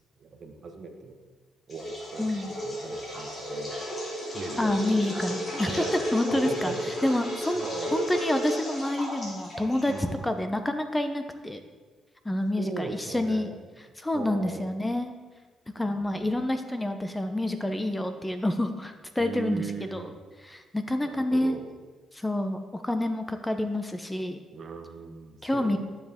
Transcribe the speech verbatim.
いや、でも初めてお会いして、うん。話して、記念ああ、いいか。本当ですか。でも、そん本当に私の周りでも友達とかでなかなかいなくて、あのミュージカル一そうなんです緒に、ね。そうなんですよね。だからまあいろんな人に私はミュージカルいいよっていうのを伝えうーてるんですけど、ん。なかなかね、なるほど。そう、お金もかかりますし、うーん、そ興味う。